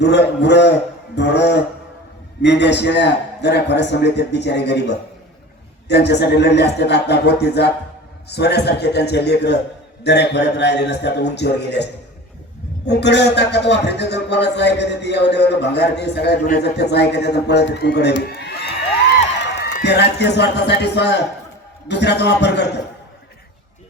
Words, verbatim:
गुरं गुरं ढोरं मेंढ्या शेळ्या जरा खरंच समजले बिचारे गरीब त्यांच्यासाठी लढले असतात. आता होती जात सोन्यासारखे त्यांचे लेकर दऱ्या खोऱ्यात राहिले नसते आता उंचीवर गेले असते. कुंकड ताकद वापरायचं जर कोणाचं ऐकत ते एवढं एवढं भंगार ते सगळ्या दुनियाचं त्याचं ऐकत पळत कुंकड ते राजकीय स्वार्थासाठी दुसऱ्याचा वापर करतात.